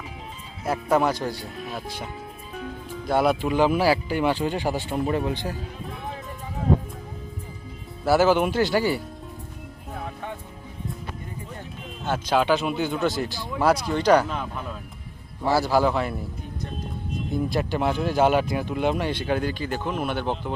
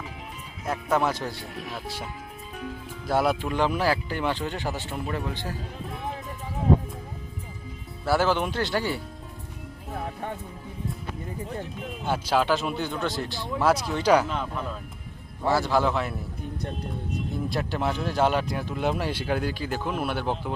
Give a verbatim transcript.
একটা মাছ হয়েছে। আচ্ছা, জালা তুললাম না, একটাই মাছ হয়েছে। সাতাশ নম্বরে বলছে। দাদা কত, উনত্রিশ নাকি? আচ্ছা, আঠাশ উনত্রিশ দুটো সিট। মাছ কি ওইটা? মাছ ভালো হয়নি, তিন চারটে মাছ হয়েছে। জাল আর তিন তুললাম না। এই শিকারীদের কি দেখুন, ওনাদের বক্তব্য